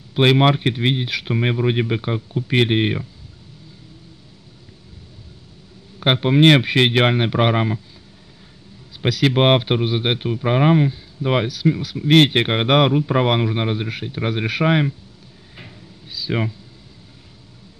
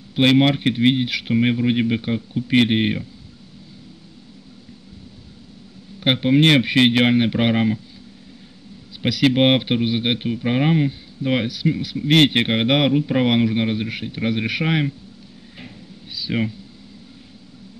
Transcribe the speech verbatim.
Play Market видит, что мы вроде бы как купили ее. Как по мне, вообще идеальная программа. Спасибо автору за эту программу. Давай, видите, когда root права нужно разрешить. Разрешаем. Все.